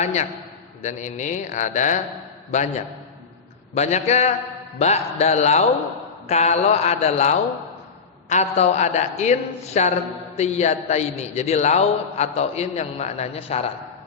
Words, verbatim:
banyak, dan ini ada banyak. Banyaknya ba'da law, kalau ada law atau ada in syartiyataini. Jadi law atau in yang maknanya syarat.